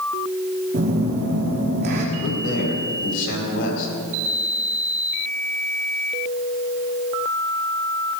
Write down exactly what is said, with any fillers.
Look there, in the southwest.